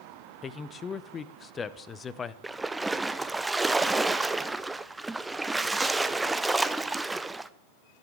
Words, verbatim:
taking two or three steps as if I...